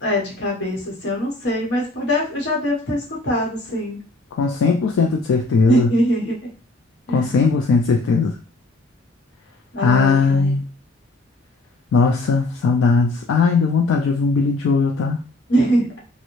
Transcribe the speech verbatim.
É, de cabeça, assim, eu não sei, mas eu deve- eu já devo ter escutado, sim. Com cem por cento de certeza. Com cem por cento de certeza. Ai, Ai, nossa, saudades. Ai, deu vontade de ouvir um Billy Joel, tá?